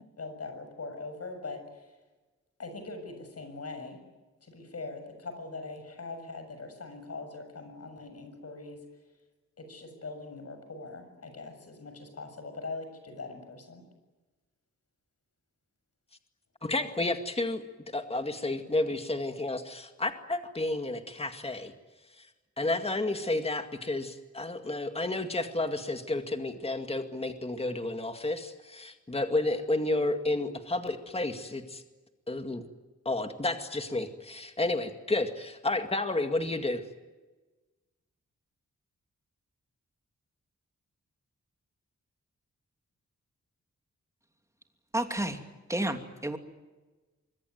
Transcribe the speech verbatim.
build that report over, but I think it would be the same way, to be fair. The couple that I have had that are sign calls or come online inquiries, it's just building the rapport, I guess, as much as possible, but I like to do that in person. Okay, we have two, obviously nobody said anything else. I like being in a cafe, and I only say that because, I don't know, I know Jeff Glover says go to meet them, don't make them go to an office, but when it, when you're in a public place, it's a little odd. That's just me. Anyway, good. All right, Valerie, what do you do? Okay, damn. It